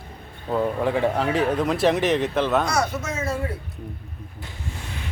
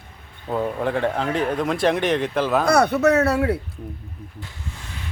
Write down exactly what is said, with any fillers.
ಒಳಗಡೆ ಅಂಗಡಿ, ಅದು ಮುಂಚೆ ಅಂಗಡಿ ಆಗಿತ್ತಲ್ವಾ? ಸುಬ್ಬಣ್ಣ ಅಂಗಡಿ.